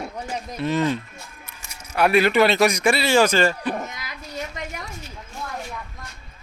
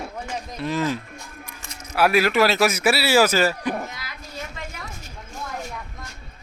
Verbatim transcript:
હમ આદિ લૂંટવાની કોશિશ કરી રહ્યો છે.